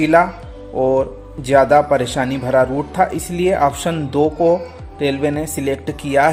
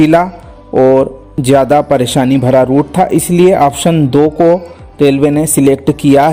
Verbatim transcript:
पीला और ज़्यादा परेशानी भरा रूट था, इसलिए ऑप्शन दो को रेलवे ने सिलेक्ट किया।